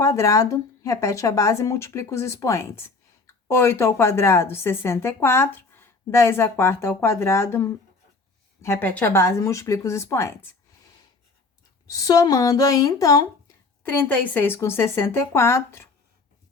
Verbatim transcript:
quadrado, repete a base e multiplica os expoentes. oito ao quadrado, sessenta e quatro. dez à quarta ao quadrado, repete a base e multiplica os expoentes. Somando aí, então, trinta e seis com sessenta e quatro,